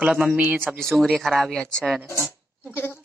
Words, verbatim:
कल मम्मी सब्जी सूंघ रही है खराब ही अच्छा है देखो।